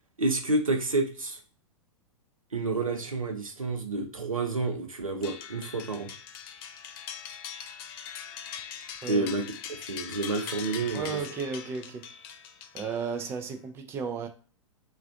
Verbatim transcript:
Est-ce que tu acceptes une relation à distance de trois ans où tu la vois une fois par an? C'est Euh, mal, c'est- je l'ai mal formulé, mais ouais, ok, ok, ok. Euh, c'est assez compliqué en vrai.